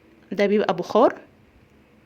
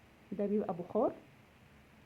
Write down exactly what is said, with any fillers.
ده بيبقى بخار.